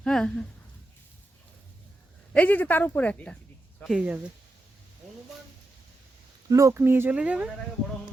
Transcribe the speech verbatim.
হ্যাঁ হ্যাঁ এই যে তার উপরে একটা খেয়ে যাবে, লোক নিয়ে চলে যাবে।